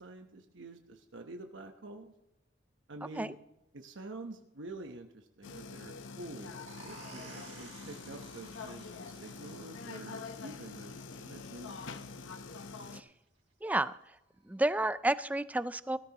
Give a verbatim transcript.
scientists use to study the black holes. I mean, Okay. it sounds really interesting and very cool if you actually pick up those kinds of signals and even the emissions. Yeah, there are X ray telescopes